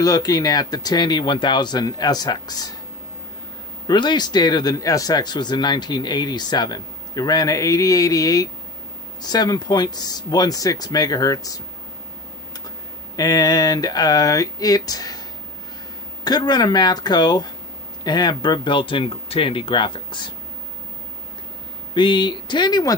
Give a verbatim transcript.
Looking at the Tandy one thousand S X. The release date of the S X was in nineteen eighty-seven. It ran at eighty eighty-eight, seven point one six megahertz, and uh, it could run a Mathco and have built-in Tandy graphics. The Tandy one